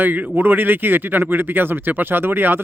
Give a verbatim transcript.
ഊടുവഴിയിലേക്ക് കയറ്റിയിട്ടാണ് പീഡിപ്പിക്കാൻ ശ്രമിച്ചത്. പക്ഷേ അതുവഴി യാതൊരു